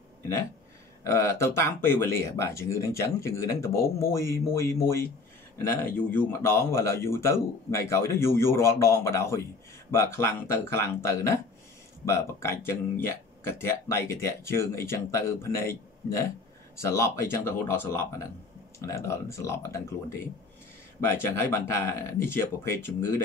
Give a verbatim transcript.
nè tàu tam p về lìa bà chừng người đang trắng chừng người đang tàu bốn mui mui mui nè dù dù mà đón và là dù tới ngày cậu nó dù dù rồi đòn và đòi bà khăn từ khăn từ nè bà cái chân dạ cái thẹt đây cái thẹt trường ấy chân từ bên đây nè sờ lọp ấy chân từ hồ đỏ sờ lọp ở đằng nè đó sờ lọp ở đằng luôn tí bà chẳng thấy bàn thà đi chia một phê chủng ngữ